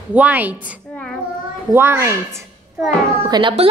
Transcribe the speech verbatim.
white white. Bukan double